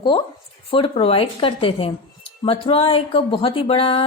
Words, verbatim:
को food provide करते थे। मथुरा एक बहुत ही बड़ा